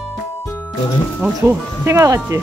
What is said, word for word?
어, 좋아. 생각 같지?